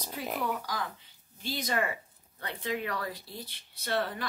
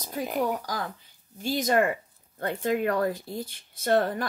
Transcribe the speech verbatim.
It's pretty cool. Um, these are like thirty dollars each, so not